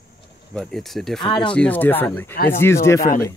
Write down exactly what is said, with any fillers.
but it's a different. It's used differently. It. It's used differently.